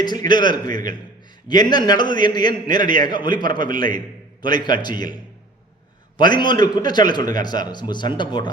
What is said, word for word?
இடையில இருக்கிறீர்கள். என்ன நடந்தது என்று ஏன் நேரடியாக ஒளிபரப்பவில்லை தொலைக்காட்சியில்? பதிமூன்று குற்றச்சாட்டு சொல்றார் சார், சண்டை போடுறார்.